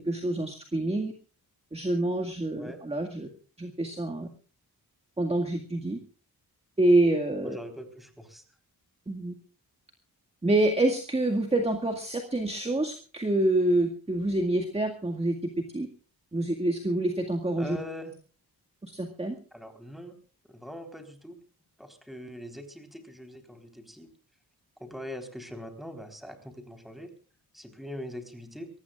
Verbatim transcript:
quelque chose en streaming, je mange, heu, Ouais. voilà, je je fais ça, heu, pendant que j'étudie et Moi, heu j'aurais pas pu, je pense. mmh mh. Mais est-ce que vous faites encore certaines choses que que vous aimiez faire quand vous étiez petit? Vous est-ce que vous les faites encore aujourd'hui Heu, pour certaines? alors non, vraiment pas du tout, parce que les activités que je faisais quand j'étais petit, comparé à ce que je fais maintenant, bah, ça a complètement changé. C'est plus les mêmes activités.